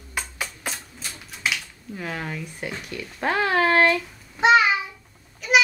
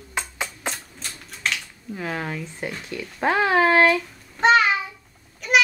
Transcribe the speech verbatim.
Oh, you're so cute. Bye.